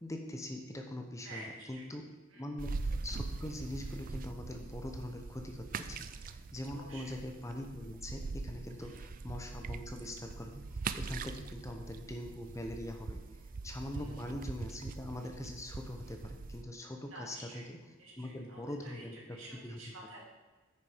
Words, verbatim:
দেখতেছি এটা কোনো বিষয় না। কিন্তু সামান্য ছোট্ট জিনিসগুলো কিন্তু আমাদের বড় ধরনের ক্ষতি করতেছে। যেমন কোনো জায়গায় পানি জমেছে, এখানে কিন্তু মশা বংশ বিস্তার করবে, এখান থেকে কিন্তু আমাদের ডেঙ্গু ম্যালেরিয়া হবে। সামান্য পানি জমে আছে, এটা আমাদের কাছে ছোট হতে পারে, কিন্তু ছোট না কাজটা থেকে সেটাই, আমাদের সেটাই। বড় ধরনের একটা ক্ষতি হতে পারে।